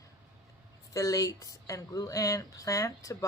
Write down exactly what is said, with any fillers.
phthalates and gluten, plant to